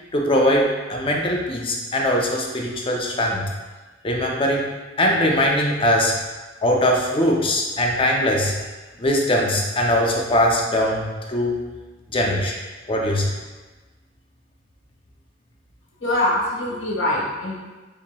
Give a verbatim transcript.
to provide a mental peace and also spiritual strength, remembering and reminding us out of roots and timeless wisdoms and also passed down through generation. What do you say? You are absolutely right.